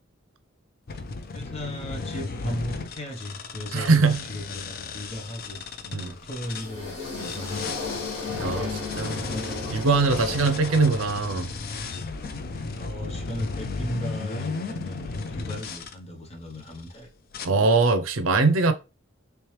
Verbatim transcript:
회사 집 반복해야지. 그래서 육아하고 토요일도 아 진짜 육아하느라 다 시간을 뺏기는구나. 어 시간을 뺏긴다면 육아를 못한다고 생각을 하면 돼. 어 역시 마인드가